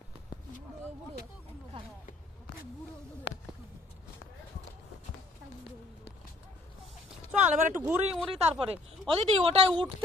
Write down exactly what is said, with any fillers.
বুড়ো বুড়ো বুড়ো বুড়ো চল এবার একটু ঘুরি উড়ি তারপরে ও দিদি ওটাই উঠ